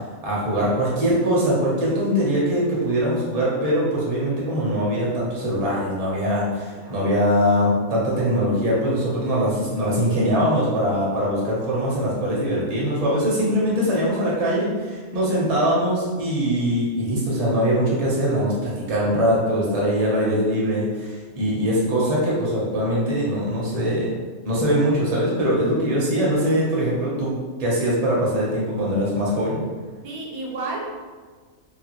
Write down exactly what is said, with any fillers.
a jugar cualquier cosa, cualquier tontería que, que pudiéramos jugar, pero pues obviamente como no había tantos celulares, no había, no había tanta tecnología, pues nosotros nos las, nos las ingeniábamos para, para buscar formas en las cuales divertirnos, o a veces simplemente salíamos a la calle, nos sentábamos y, y listo, o sea, no había mucho que hacer, nada más platicar un rato, estar ahí al aire libre, y, y es cosa que pues actualmente no, no se, no se ve mucho, ¿sabes? Pero es lo que yo hacía, no sé, por ejemplo, tú, ¿qué hacías para pasar el tiempo cuando eras más joven? Sí, igual.